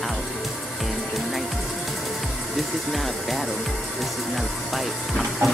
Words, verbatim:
out in the night. This is not a battle. This is not a fight.